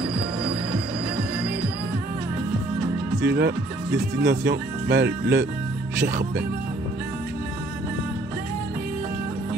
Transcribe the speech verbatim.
C'est la destination Malesherbes.